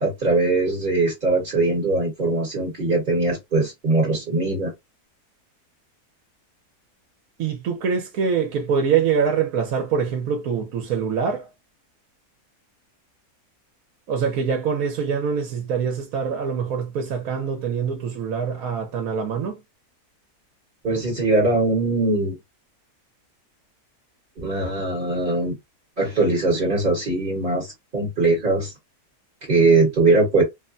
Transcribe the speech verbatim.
a través de estar accediendo a información que ya tenías pues como resumida. ¿Y tú crees que, que podría llegar a reemplazar, por ejemplo, tu, tu celular? O sea, que ya con eso ya no necesitarías estar a lo mejor pues sacando, teniendo tu celular a- tan a la mano. Pues si se llegara a un, una actualizaciones así más complejas que tuviera pues